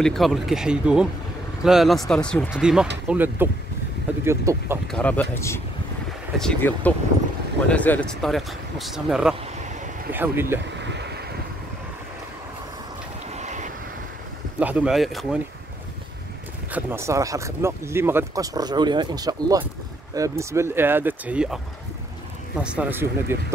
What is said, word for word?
لي كابل كيحيدوهم لانستالاسيون القديمه اولا الضوء هادو ديال الضوء الكهرباء. هادشي هادشي ديال الضوء ولا زالت الطريق مستمره بحول الله. لاحظوا معايا اخواني خدمه الصراحه الخدمه اللي ما غادبقاش نرجعوا ليها ان شاء الله بالنسبه لاعاده تهيئه الانستالاسيون ديال